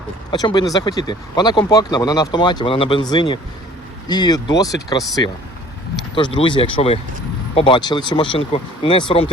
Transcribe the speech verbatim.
А чому би не захотіти? Вона компактна, вона на автоматі, вона на бензині і досить красива. Тож, друзі, якщо ви побачили цю машинку, не соромтеся.